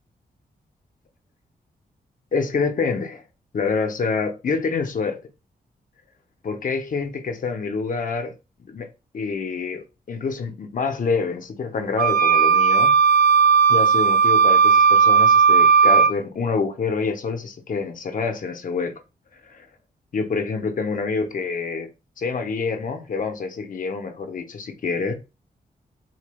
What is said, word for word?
Es que depende, la verdad, o sea, yo he tenido suerte, porque hay gente que ha estado en mi lugar, me- y incluso más leve, ni siquiera tan grave como lo mío, y ha sido motivo para que esas personas este, caven un agujero ellas solas y se queden encerradas en ese hueco. Yo, por ejemplo, tengo un amigo que se llama Guillermo, le vamos a decir Guillermo, mejor dicho, si quiere.